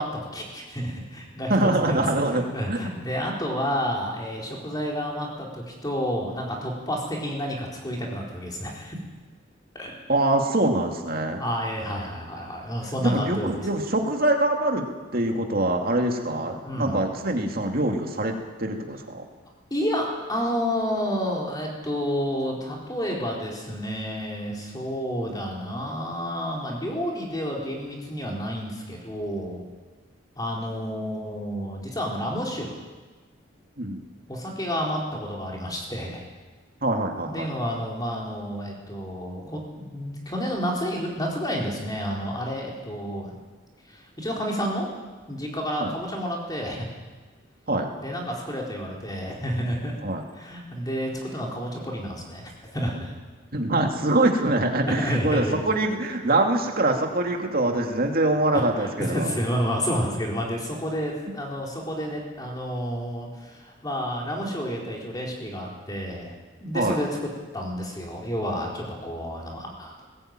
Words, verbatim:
った時が一つありますで、あとは、えー、食材が余った時と、なんか突発的に何か作りたくなった時ですね。ああ、そうなんですね。ああ、えー、はいはいはいはい。あ、そんなでも、よ、でも感じです。食材が余るっていうことは、あれですか、なんかうん。常にその料理をされてるってことですか？いや、あのーえっと、例えばですね、そうだな、まあ、料理では厳密にはないんですけど、あのー実はあのラム酒、うん。お酒が余ったことがありまして、はいはいっていうのは、あの、まあ、あの、えっと、こ、去年の夏に、夏ぐらいにですね、あの、あれ、えっと、うちのかみさんの実家からはいはい。かぼちゃもらって、はい。はで、なんか作れと言われて い。はで、作ったのはかぼちゃポリなんですね。い。まあ、すごいですね。これ、そこに、ラム酒からそこに行くとは私全然思わなかったですけど。そうですよ。まあまあ、そうなんですけど、まあ、で、そこで、あの、そこでね、あのまあ、ラム酒を入れた一応レシピがあって、で、それでは作ったんですよ。要は、ちょっとこう、あの、